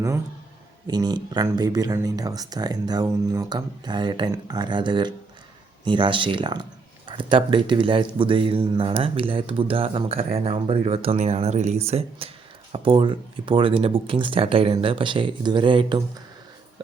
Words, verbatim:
ഇനി run baby റണ്ണിൻ്റെ അവസ്ഥ എന്താവുമെന്ന് നോക്കാം. ലാലേട്ടൻ ആരാധകർ നിരാശയിലാണ്. അടുത്ത അപ്ഡേറ്റ് വിലായത്ത് ബുദ്ധയിൽ നിന്നാണ്. വിലായത്ത് ബുദ്ധ നമുക്കറിയാം നവംബർ ഇരുപത്തൊന്നിനാണ് റിലീസ്. അപ്പോൾ ഇപ്പോൾ ഇതിൻ്റെ ബുക്കിംഗ് സ്റ്റാർട്ട് ആയിട്ടുണ്ട്. പക്ഷേ ഇതുവരെ ആയിട്ടും